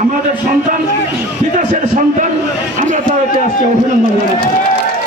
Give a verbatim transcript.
আমাদের সন্তান তিতাসের সন্তান আমরা তাদেরকে আজকে অভিনন্দন জানাচ্ছি।